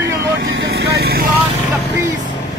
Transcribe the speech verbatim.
Lord Jesus Christ, God, the peace